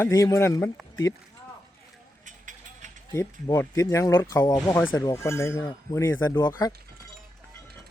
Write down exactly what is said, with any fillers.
อันที่มื้อนั้นมันติดติดบอดติดยังรถเขาออกบ่ค่อยสะดวกปานใดพี่น้องมื้อนี้สะดวกครับ